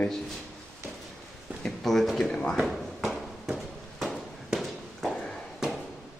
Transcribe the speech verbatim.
І плитки нема.